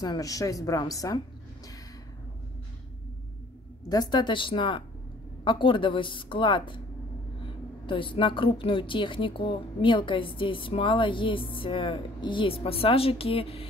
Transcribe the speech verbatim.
номер шесть Брамса. Достаточно аккордовый склад, то есть на крупную технику. Мелко здесь мало, есть, есть пассажики,